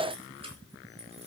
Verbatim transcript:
(no speech)